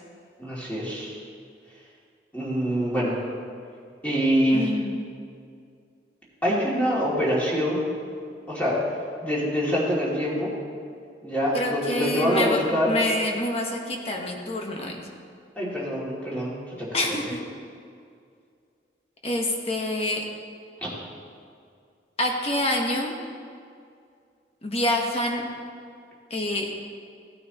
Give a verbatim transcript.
Así es. Mm, bueno, y hay una operación, o sea, del, del salto en el tiempo, ya, Creo donde, donde que van a me, va- buscar. me, me vas a quitar mi turno. Oye. Ay, perdón, perdón, te toca, te toca. Este, ¿a qué año viajan? eh,